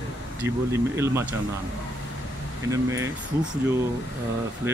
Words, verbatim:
दी बोली में इल्मा चवंदा आहिनि। इन में सूफ़ जो फ्लेवर